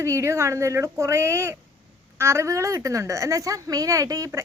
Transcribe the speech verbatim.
Video കാണുന്നതിലൂടെ കുറേ അറിവുകൾ കിട്ടുന്നുണ്ട്. എന്ന് വെച്ചാൽ മെയിനായിട്ട് ഈ